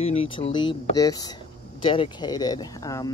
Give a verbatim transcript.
You need to leave this dedicated um,